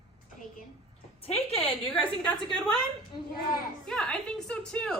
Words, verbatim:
Taken. Taken. Do you guys think that's a good one? Yes. Yeah, I think so too.